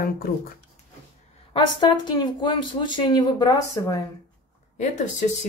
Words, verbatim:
круг. Остатки ни в коем случае не выбрасываем. Это все